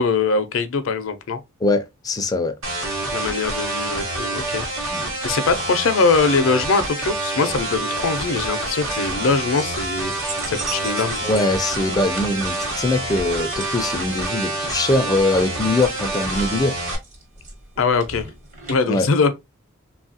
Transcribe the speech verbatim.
euh, à Hokkaido, par exemple, non? Ouais, c'est ça, ouais. La manière de vivre et tout. Ok. Et c'est pas trop cher euh, les logements à Tokyo? Parce que moi, ça me donne trop envie, mais j'ai l'impression que les logements, c'est ça coûte une blinde. Ouais, c'est bah non, mais tu sais mec, euh, Tokyo c'est l'une des villes les plus chères euh, avec New York en termes d'immobilier. Ah ouais, ok. Ouais, donc Ouais. ça doit.